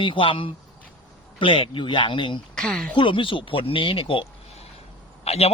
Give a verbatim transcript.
มีความแปลกอยู่อย่างหนึ่งคุโรมิสุผลนี้เนี่ยโกอย่าง